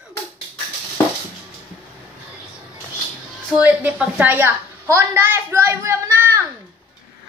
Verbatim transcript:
Sulit dipercaya. Honda F dua ribu yang menang.